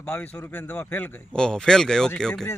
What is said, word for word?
બાવીસો રૂપિયાની દવા ફેલ ગઈ. ઓહો, ફેલ ગઈ. Okay okay.